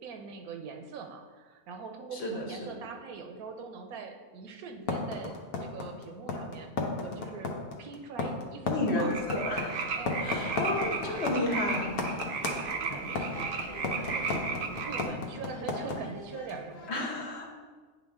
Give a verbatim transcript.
变那个颜色嘛，然后通过不同颜色搭配，有时候都能在一瞬间在这个屏幕上面，呃，就是拼出来一幅画。这么厉害！缺了缺了缺了点什么？